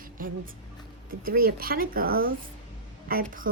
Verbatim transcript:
And the Three of Pentacles, I pulled